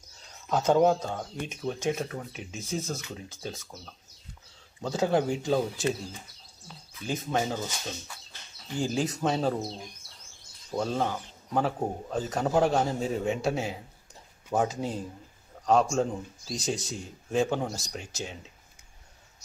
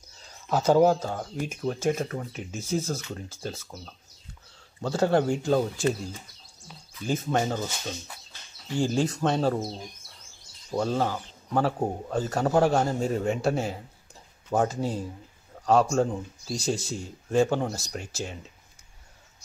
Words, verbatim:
ఆ తర్వాత వీటికి వచ్చేటటువంటి డిసీజెస్ గురించి తెలుసుకుందాం. మొదటగా వీటిలో వచ్చేది లీఫ్ మైనర్ వస్తుంది. ఈ లీఫ్ మైనరు వలన మనకు అది కనపడగానే మీరు వెంటనే వాటిని ఆకులను తీసేసి వేప నూనె స్ప్రే చేయండి.